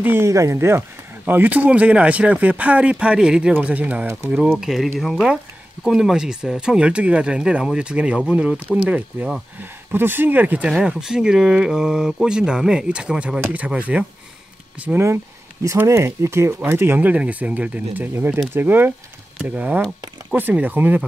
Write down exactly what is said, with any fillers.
엘이디가 있는데요. 어, 유튜브 검색에는 알씨라이프의 파리파리 엘이디라고 검색하시면 나와요. 그럼 이렇게 엘이디 선과 꼽는 방식이 있어요. 총 열두 개가 들어있는데 나머지 두 개는 여분으로 또 꽂는 데가 있고요. 보통 수신기가 이렇게 있잖아요. 그럼 수신기를 어, 꽂으신 다음에 이거 잠깐만 잡아 이렇게 잡아주세요. 그러시면은 이 선에 이렇게 와이드 연결되는 게 있어요. 연결되는 잭. 연결된 잭을 내가 꽂습니다. 검은색